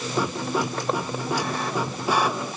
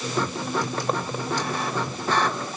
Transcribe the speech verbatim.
(no speech)